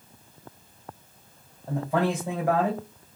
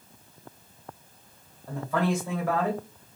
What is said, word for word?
And the funniest thing about it